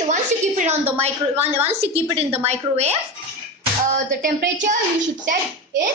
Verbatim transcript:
Once you keep it on the micro, once you keep it in the microwave, uh, the temperature you should set is